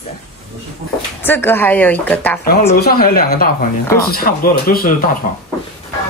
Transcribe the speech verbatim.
这个还有一个大房间，然后楼上还有两个大房间，都是差不多的，都是大床。